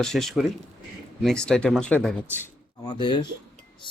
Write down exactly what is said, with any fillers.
শেষ করি, next item আসলে দেখাচ্ছি। আমাদের